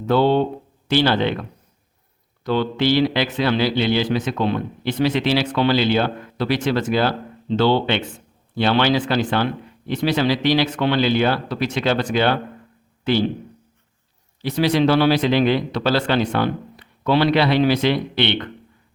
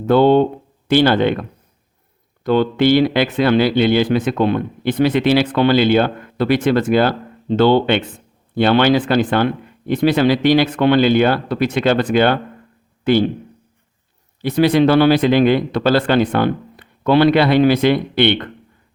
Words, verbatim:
दो तीन आ जाएगा। तो तीन एक्स हमने ले लिया इसमें से कॉमन, इसमें से तीन एक्स कॉमन ले लिया तो पीछे बच गया दो एक्स, या माइनस का निशान। इसमें से हमने तीन एक्स कॉमन ले लिया तो पीछे क्या बच गया तीन। इसमें से इन दोनों में से लेंगे तो प्लस का निशान। कॉमन क्या है इनमें से एक,